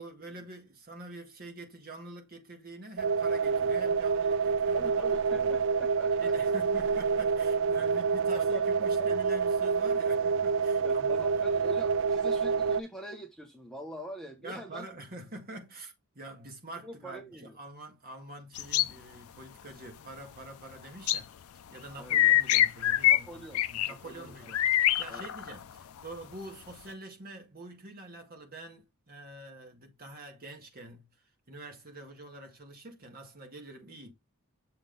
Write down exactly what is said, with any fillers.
O böyle bir sana bir şey getir, canlılık getirdiğine hem para getiriyor hem canlılık getiriyor. Yani bir taşla iki kuş denilen bir söz var ya. Hocam siz de sürekli konuyu paraya getiriyorsunuz. Vallahi var ya. Ya, para... ya Bismarck Alman Alman şeyin, e, politikacı para para para demiş ya. Ya da Napolyon mu demiş? Napolyon. Napolyon muydu? Ya şey diyeceğim. Bu sosyalleşme boyutuyla alakalı ben e, daha gençken üniversitede hoca olarak çalışırken aslında gelirim iyi